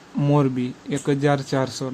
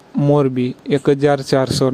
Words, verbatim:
મોરબી એક હજાર ચારસો